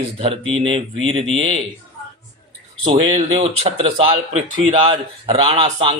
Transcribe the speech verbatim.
इस धरती ने वीर दिए। सुहेल देव छत्रसाल पृथ्वीराज राणा सांग